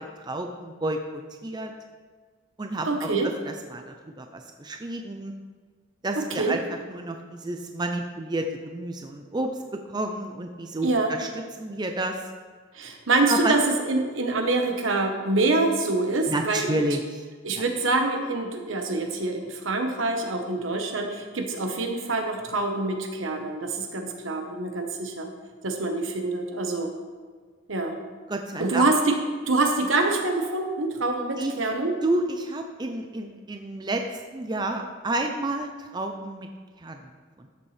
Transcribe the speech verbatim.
Trauben boykottiert und habe auch Okay. öfters mal da drüber was geschrieben, dass wir Okay. einfach nur noch dieses manipulierte Gemüse und Obst bekommen und wieso Ja. unterstützen wir das? Meinst du, dass Aber es in in Amerika mehr so ist? Weil ich Natürlich, ich würde natürlich. sagen, in d also, jetzt hier in Frankreich, auch in Deutschland, gibt's auf jeden Fall noch Trauben mit Kernen. Das ist ganz klar, bin mir ganz sicher, dass man die findet. Also, ja. Gott sei Und du Dank. hast die du hast die gar nicht mehr gefunden, Trauben mit Die Kernen? du, ich habe in in im letzten Jahr einmal Trauben mit Kernen gefunden.